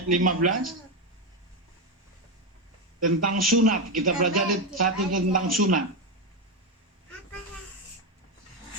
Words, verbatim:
lima belas tentang sunat. Kita belajar satu tentang sunat.